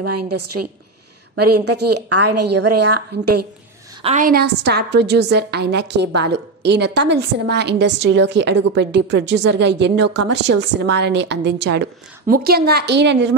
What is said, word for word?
Cinema industry. మరి ఇంతకీ ఆయన ఎవరయ్యా అంటే ఆయన స్టార్ ప్రొడ్యూసర్ అయిన కే బాలు. ఈయన తమిళ సినిమా ఇండస్ట్రీలోకి అడుగుపెట్టి ప్రొడ్యూసర్గా ఎన్నో కమర్షియల్ సినిమాలని అందించాడు. ముఖ్యంగా ఈయన నిర్మాణ